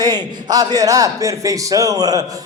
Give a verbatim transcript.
haverá perfeição.